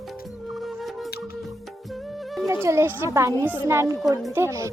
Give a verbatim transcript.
চলে এসেছি বানি স্নান করতে।